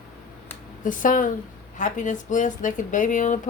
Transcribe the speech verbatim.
The sun, happiness, bliss, naked baby on a